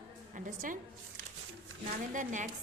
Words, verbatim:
Understand? Now in the next